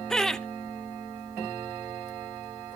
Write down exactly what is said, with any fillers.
(no speech)